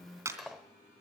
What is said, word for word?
(no speech)